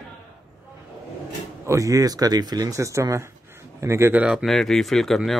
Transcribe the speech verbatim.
और ये इसका रीफिलिंग सिस्टम है, यानी कि अगर आपने रीफिल करने